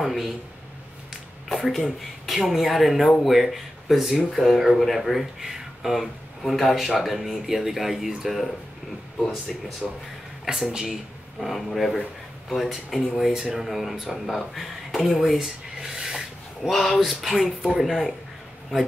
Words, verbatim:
on me, freaking kill me out of nowhere, bazooka or whatever. Um, one guy shotgunned me, the other guy used a ballistic missile, S M G, um, whatever. But anyways, I don't know what I'm talking about. Anyways, while I was playing Fortnite, my